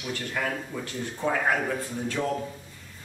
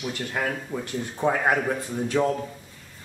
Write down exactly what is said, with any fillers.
which is hand, which is quite adequate for the job.